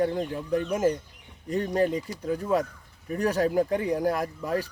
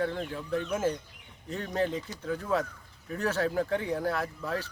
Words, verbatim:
જવાબદારી બને એવી મેં લેખિત રજૂઆત ટીડીઓ સાહેબને કરી અને આજ બાવીસ